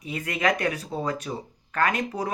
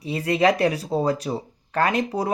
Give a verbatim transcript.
ఈజీగా తెలుసుకోవచ్చు. కానీ పూర్వం